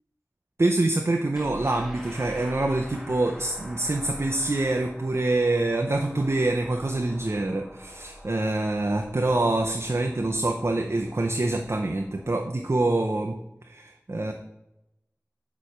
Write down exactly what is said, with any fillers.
Penso di sapere più o meno l'ambito, cioè è una roba del tipo s- senza pensieri oppure andrà tutto bene, qualcosa del genere. Eh, però sinceramente non so quale, eh, quale sia esattamente, però dico... eh,